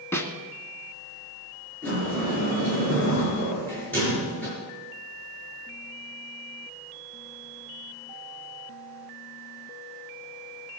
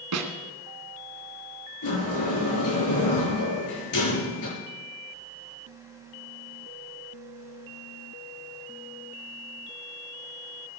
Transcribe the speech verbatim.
(no speech)